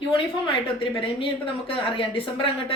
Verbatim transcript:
uniform ആയിട്ട് ഒത്തിരി പേര് ഇനി ഇപ്പം നമുക്ക് അറിയാം ഡിസംബർ അങ്ങോട്ട്